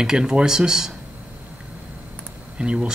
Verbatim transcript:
invoices, and you will